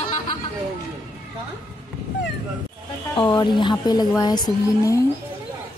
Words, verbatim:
और यहाँ पे लगवाया सभी ने।